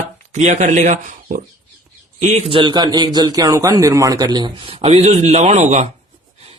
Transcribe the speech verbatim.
क्रिया कर लेगा और एक जल का एक जल के अणु का निर्माण कर लेगा। अब ये जो लवण होगा